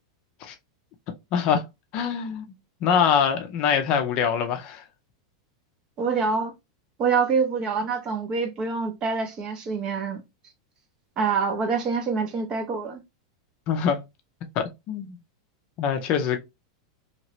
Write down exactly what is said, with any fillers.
那那也太无聊了吧？无聊，无聊归无聊，那总归不用待在实验室里面。哎呀，我在实验室里面真是待够了。嗯，呃，确实